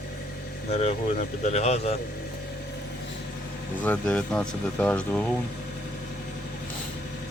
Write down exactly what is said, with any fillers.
не реагує на педалі газу. зет дев'ятнадцять ді ті ейч двигун.